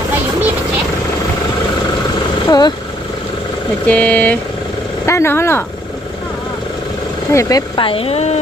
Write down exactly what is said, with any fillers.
ờ để chê ta nó lọ thầy bé bảy